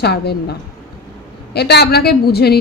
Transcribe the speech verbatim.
ছাড়বেন না, এটা আপনাকে বুঝে নিতে